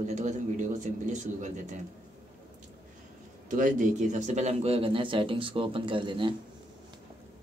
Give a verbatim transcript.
तो गाइस हम वीडियो को सिंपली शुरू कर देते हैं। तो गाइस देखिए, सबसे पहले हमको क्या करना है, सेटिंग्स को ओपन कर लेना है।